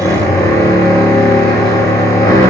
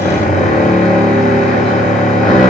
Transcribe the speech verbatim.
(no speech)